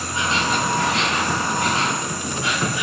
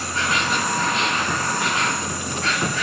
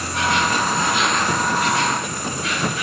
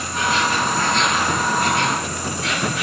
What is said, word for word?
(no speech)